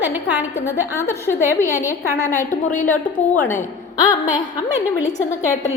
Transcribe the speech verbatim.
തന്നെ കാണിക്കുന്നത് ആദർശ് ദേവയാനിയെ കാണാനായിട്ട് മുറിയിലോട്ട് പോവാണ്. ആ അമ്മേ, അമ്മ എന്നെ വിളിച്ചെന്ന് കേട്ടല്ലോ.